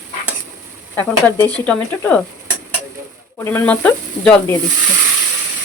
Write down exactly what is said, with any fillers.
এখনকার দেশি টমেটো তো পরিমাণ মতো জল দিয়ে দিচ্ছি।